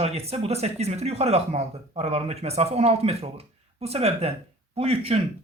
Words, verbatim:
aşağı getsə, burada səkkiz metr yuxarı qalxmalıdır. Aralarındakı məsafə on altı metr olur. Bu səbəbdən bu yükün